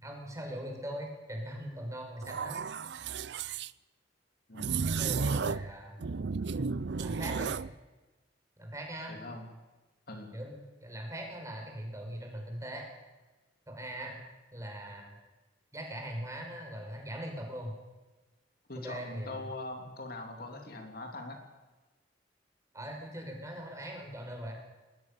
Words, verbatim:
Ông sao dụ được tôi, trình ông còn ngon là sao? Lạm phát nha. Ừ. Lạm phát đó là cái hiện tượng gì trong nền kinh tế? Câu A là giá cả hàng hóa nó rồi nó giảm liên tục luôn. Tôi chọn thì... câu câu nào mà có giá trị hàng hóa tăng á. Ờ tôi chưa kịp nói xong đáp án mà chọn được rồi.